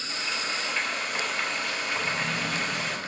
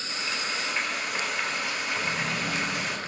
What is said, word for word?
(no speech)